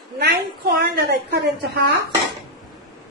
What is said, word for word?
nine corn that I cut into half.